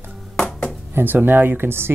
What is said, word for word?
And so now you can see